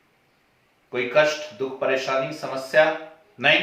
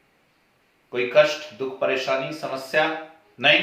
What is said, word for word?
कोई कष्ट, दुख, परेशानी, समस्या नहीं।